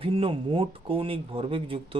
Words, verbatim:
ভিন্ন মোট কৌণিক ভরবেগ যুক্ত